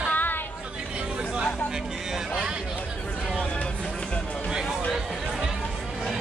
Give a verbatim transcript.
Bye.